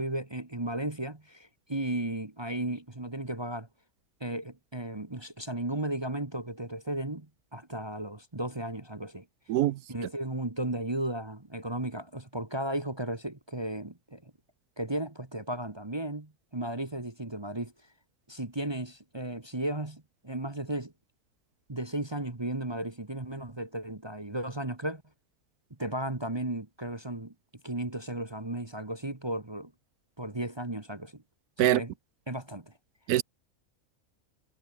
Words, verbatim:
vive en, en Valencia y ahí, o sea, no tienen que pagar eh, eh, o sea, ningún medicamento que te receten hasta los doce años, algo así. Uf, Y te- reciben un montón de ayuda económica. O sea, por cada hijo que, reci- que, eh, que tienes, pues te pagan también. En Madrid es distinto. En Madrid, si tienes, eh, si llevas eh, más de seis, de seis años viviendo en Madrid, si tienes menos de treinta y dos años, creo, te pagan también, creo que son quinientos euros al mes, algo así, por, por diez años, algo así. O sea pero que es bastante.